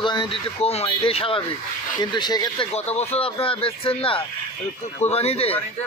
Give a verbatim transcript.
কোরবানি দিতে কম হয়, এটাই স্বাভাবিক। কিন্তু সেক্ষেত্রে গত বছর আপনারা বেচছেন না কোরবানিতে?